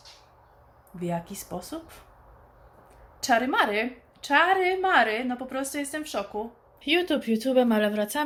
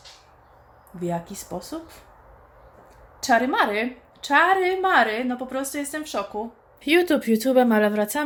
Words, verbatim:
W jaki sposób? Czary mary, czary mary, no po prostu jestem w szoku. YouTube YouTube'em, ale wracamy